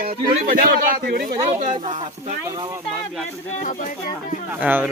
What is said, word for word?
थोड़ी बजाओ थोड़ी बजाओ